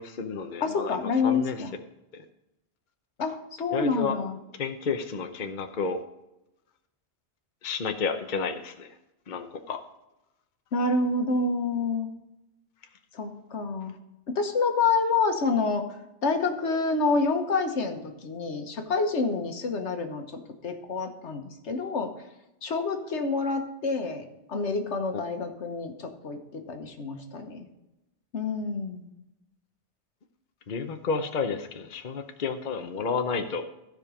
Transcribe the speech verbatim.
するので、あ、そっか、まだ今来年ですか。さんねん生で、あ、とりあそうえずはなんだ。研究室の見学をしなきゃいけないですね。何個か。なるほど。そっか。私の場合は、その、大学のよんかい生の時に、社会人にすぐなるのはちょっと抵抗あったんですけど、奨学金もらって、アメリカの大学にちょっと行ってたりしましたね。うん。留学はしたいですけど、奨学金を多分もらわないと